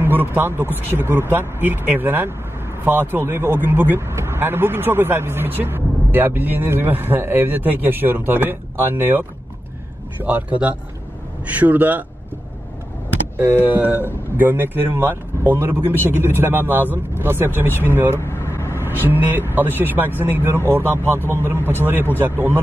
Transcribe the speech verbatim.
Gruptan, dokuz kişilik gruptan ilk evlenen Fatih oluyor ve o gün bugün. Yani bugün çok özel bizim için. Ya bildiğiniz gibi evde tek yaşıyorum tabi. Anne yok. Şu arkada, şurada e, gömleklerim var. Onları bugün bir şekilde ütülemem lazım. Nasıl yapacağım hiç bilmiyorum. Şimdi alışveriş merkezine gidiyorum. Oradan pantolonlarımın paçaları yapılacaktı. Onları